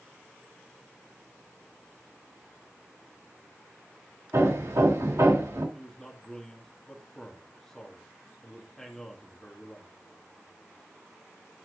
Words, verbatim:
It's not brilliant, but firm, solid, and will hang on to the very light.